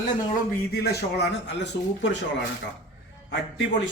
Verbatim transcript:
നല്ല നീളം വീതിയുള്ള ഷോളാണ്, നല്ല സൂപ്പർ ഷോളാണ് കേട്ടോ, അടിപൊളി